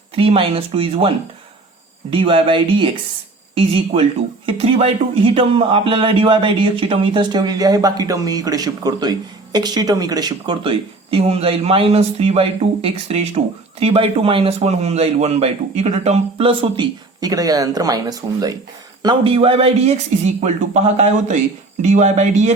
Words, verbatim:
Three minus two is one, D y by D x is equal to, हे three by two he term आपल्याला D y by D x ची term इथंच ठेवलेली आहे, बाकी term मी इकडे shift करतोय, एक्स ची टर्म इकडे शिफ्ट करतोय, ती होऊन जाईल minus three by two x raise to, three by two minus one होऊन जाईल वन बाय टू, इकडे टर्म प्लस होती, इकडे गेल्यानंतर मायनस होऊन जाईल. Now D y by D x is equal to, पहा काय होतंय, D y by D x